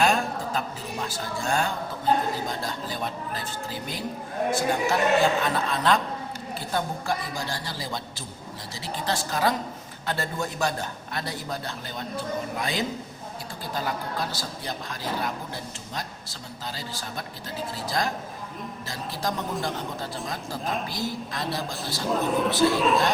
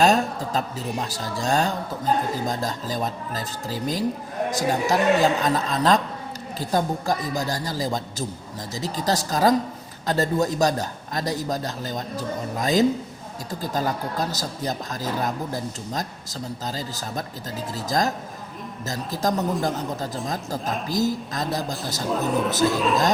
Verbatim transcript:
tetap di rumah saja untuk mengikuti ibadah lewat live streaming, sedangkan yang anak-anak kita buka ibadahnya lewat Zoom. Nah, jadi kita sekarang ada dua ibadah, ada ibadah lewat Zoom online, itu kita lakukan setiap hari Rabu dan Jumat, sementara di Sabat kita di gereja, dan kita mengundang anggota jemaat, tetapi ada batasan umur sehingga